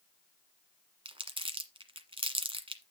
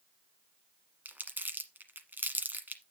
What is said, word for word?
(no speech)